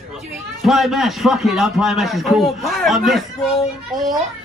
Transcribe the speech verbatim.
Play a match, fuck it, I'm playing matches, cool. I miss.